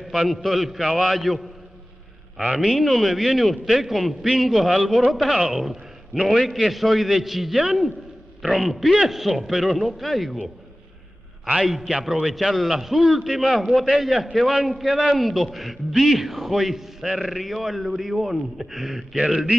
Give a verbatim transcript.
espantó el caballo. A mí no me viene usted con pingos alborotados. ¿No ve que soy de Chillán? Trompiezo, pero no caigo. Hay que aprovechar las últimas botellas que van quedando, dijo y se rió el bribón, que el día